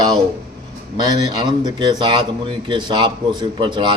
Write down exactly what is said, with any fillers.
आओ, मैंने आनंद के साथ मुनि के साप को सिर पर चढ़ाया।